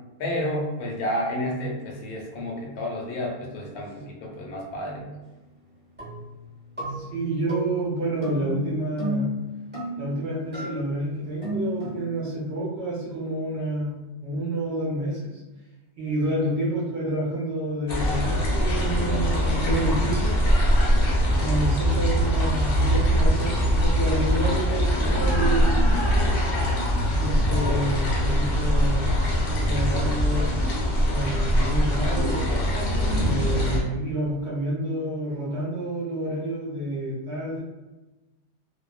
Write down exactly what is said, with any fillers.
Pero pues ya en este, pues sí es como que todos los días, pues todo está un poquito pues más padre. Sí, yo, bueno, la última, la última experiencia laborales que tengo fueron hace poco, hace como una, uno o dos meses. Y durante un tiempo estuve trabajando de reemplazo en un edificio. Eh, siempre hay una situación que lamentablemente está en el edificio. Entonces, un poquito de horario eh, muy raro. Eh, íbamos cambiando, rotando los horarios de tarde